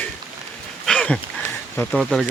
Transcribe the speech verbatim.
Totoo talaga.